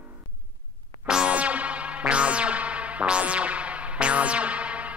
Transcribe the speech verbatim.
(no speech)